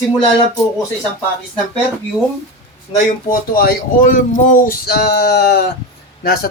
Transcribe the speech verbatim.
Simula lang po ako sa isang package ng perfume. Ngayon po ito ay almost uh, nasa